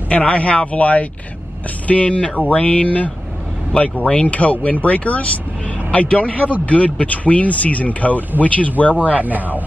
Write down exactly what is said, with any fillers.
And I have like thin rain, like raincoat windbreakers. I don't have a good between season coat, which is where we're at now.